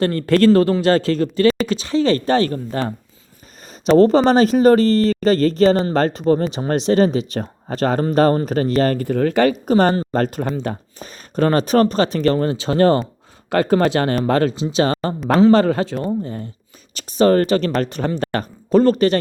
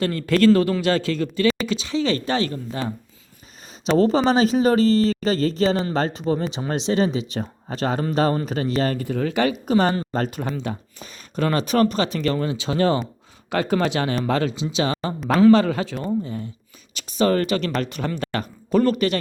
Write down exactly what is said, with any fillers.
어떤 이 백인 노동자 계급들의 그 차이가 있다 이겁니다. 자, 오바마나 힐러리가 얘기하는 말투 보면 정말 세련됐죠. 아주 아름다운 그런 이야기들을 깔끔한 말투를 합니다. 그러나 트럼프 같은 경우는 전혀 깔끔하지 않아요. 말을 진짜 막말을 하죠. 예, 직설적인 말투를 합니다. 골목대장